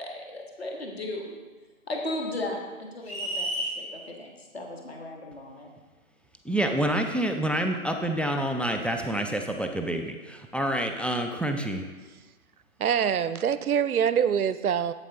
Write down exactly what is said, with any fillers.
That's what I had to do. I boobed them until they went back to sleep. Okay, thanks. That was my random moment. Yeah, when I can't, when I'm up and down all night, that's when I say I slept like a baby. All right, uh, Crunchy. Um, that Carrie Underwood song